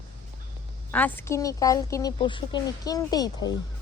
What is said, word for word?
আজ কিনি কাল কিনি পরশু কিনি কিনতেই থাই।